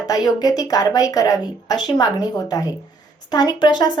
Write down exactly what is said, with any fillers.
आता योग्य ती कारवाई करावी अशी मागणी होत आहे। स्थानिक प्रशासन